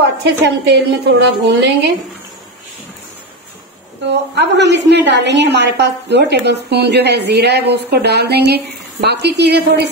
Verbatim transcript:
अच्छे से हम तेल में थोड़ा भून लेंगे। तो अब हम इसमें डालेंगे, हमारे पास दो टेबलस्पून जो है जीरा है वो उसको डाल देंगे। बाकी चीजें थोड़ी